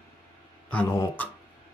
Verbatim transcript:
あの、